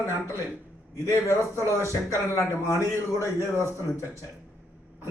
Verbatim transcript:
అంటలేదు. ఇదే వ్యవస్థలో శంకరన్ లాంటి మహనీయులు కూడా ఇదే వ్యవస్థ నుంచి వచ్చారు.